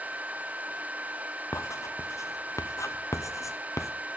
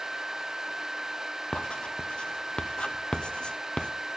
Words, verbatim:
(no speech)